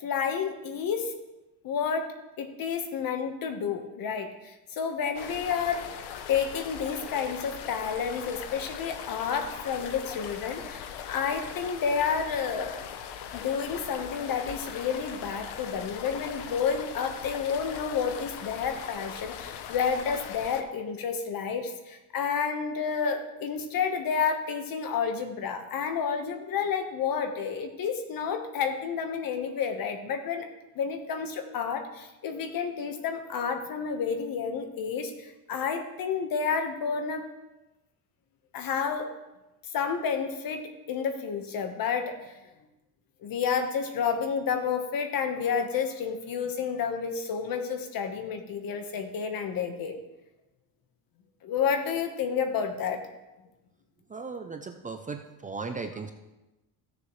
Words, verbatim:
flying is what it is meant to do, right? So when we are taking these kinds of talents, especially art from the children, I think they are uh, doing something that is really bad to them. Even when growing up, they won't know what is their passion, where does their interest lies, and uh, instead they are teaching algebra. And algebra, like what? It is not helping them in any way, right? But when when it comes to art, if we can teach them art from a very young age, I think they are gonna have some benefit in the future. But we are just robbing them of it, and we are just infusing them with so much of study materials again and again. What do you think about that? Oh, that's a perfect point, I think.